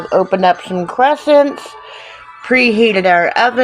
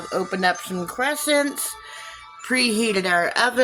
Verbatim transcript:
Opened up some crescents, preheated our oven.